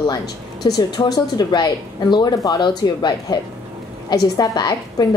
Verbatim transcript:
Lunge. Twist your torso to the right and lower the bottle to your right hip. As you step back, bring the